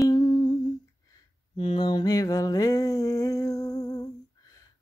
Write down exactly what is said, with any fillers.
não me valeu.